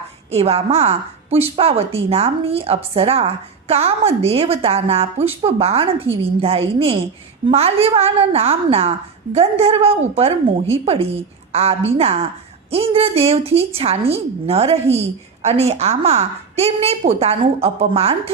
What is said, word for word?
એવામાં પુષ્પાવતી નામની અપ્સરા કામદેવતાના પુષ્પ બાણથી વિંધાઈને માલ્યવાન નામના ગંધર્વ ઉપર મોહી પડી. આ બીના ઇન્દ્રદેવથી છાની ન રહી અને આમાં તેમને પોતાનું અપમાન